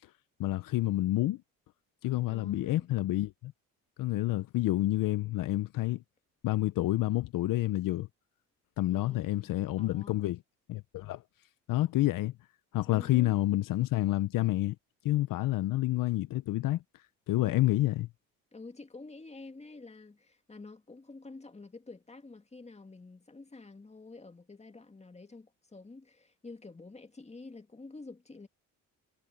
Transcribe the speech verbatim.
mà là khi mà mình muốn, chứ không phải là bị ép hay là bị gì hết. Có nghĩa là ví dụ như em là em thấy ba mươi tuổi, ba mươi mốt tuổi đó em là vừa, tầm đó thì em sẽ ổn định công việc, em tự lập. Đó, kiểu vậy. Hoặc là khi nào mà mình sẵn sàng làm cha mẹ, chứ không phải là nó liên quan gì tới tuổi tác. Kiểu vậy, em nghĩ vậy. Ừ, chị cũng nghĩ như em đấy, là là nó cũng không quan trọng là cái tuổi tác, mà khi nào mình sẵn sàng thôi, ở một cái giai đoạn nào đấy trong cuộc sống. Như kiểu bố mẹ chị ấy là cũng cứ giục chị là